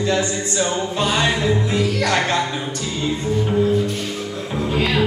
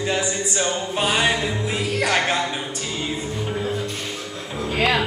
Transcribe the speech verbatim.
Does it so violently, I got no teeth. Yeah.